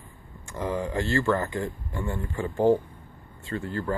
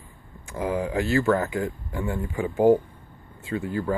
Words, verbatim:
uh, a U-bracket, and then you put a bolt through the U-bracket